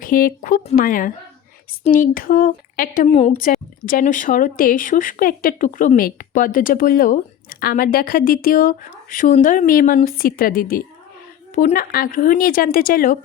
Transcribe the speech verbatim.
মুখে খুব মায়া, স্নিগ্ধ একটা মুখ যেন শরতের শুষ্ক একটা টুকরো মেঘ। পদ্মজা বলল, আমার দেখা দ্বিতীয় সুন্দর মেয়ে মানুষ চিত্রা দিদি। পূর্ণা আগ্রহ নিয়ে জানতে চাইল,